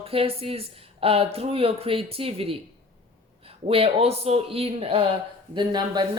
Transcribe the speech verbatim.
cases uh, through your creativity. We're also in uh, the number nine.